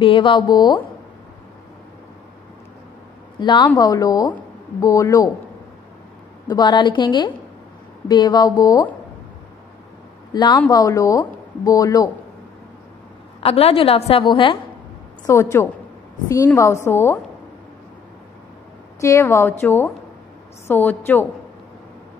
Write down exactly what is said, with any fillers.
बेवाव बो, लाम वाव लो, बोलो। दोबारा लिखेंगे, बेवाव बो, लाम वाव लो, बोलो। अगला जो लफ्ज़ है वो है सोचो। सीन वाव सो, चे वाव चो, सोचो।